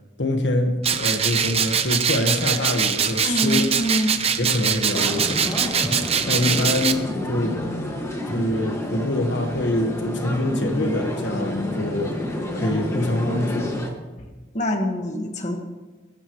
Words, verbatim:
冬天呃就就是会突然下大雨，就湿也可能会比较多。但一般就是就是徒步的话，会成群结队的这样就是可以互相帮助。那你曾